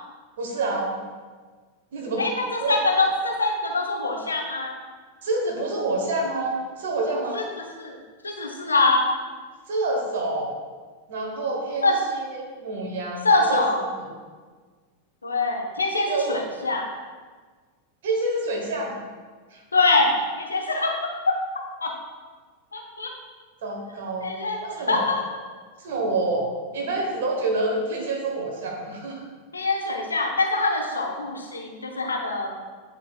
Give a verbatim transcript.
不是啊，你怎么？哎，那这三个都这三个都是火象啊。狮子不是火象啊，是火象吗？狮子是，狮子是啊。射手，然后天蝎、牡羊。射手。对，天蝎是水象。天蝎是水象。对，天蝎是。糟糕，为什么？为什么我一辈子都觉得天蝎是火象？天蝎水象，但是它的守护星就是它的